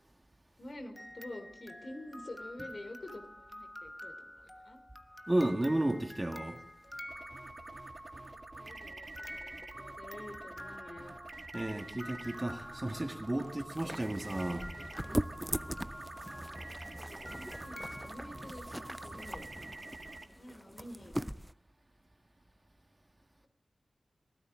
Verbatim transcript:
前の言葉を聞いて、その上でよくぞここに入ってくれたのかな。うん、飲み物持ってきたよ。えー、聞いた聞いた。そのセリフぼーっと言ってましたよ、みさん。